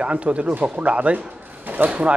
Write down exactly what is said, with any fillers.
gacantooda dhulka ku dhacday dadkuna